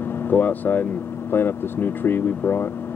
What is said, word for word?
go outside and plant up this new tree we brought.